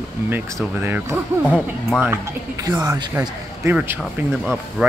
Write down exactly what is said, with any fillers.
mixed over there. Oh my gosh, guys. They were chopping them up right